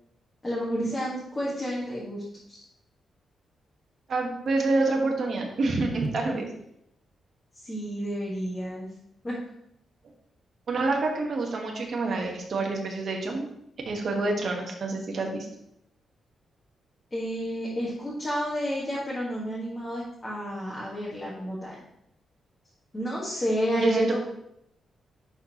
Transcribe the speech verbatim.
A lo mejor sean cuestiones de gustos. Ah, puede ser otra oportunidad, tal vez. Sí, deberías. Una larga que me gusta mucho y que me la he visto varias veces, de hecho, es Juego de Tronos. No sé si la has visto. Eh, he escuchado de ella, pero no me he animado a, a verla como tal. No sé, Yo hay siento, algo.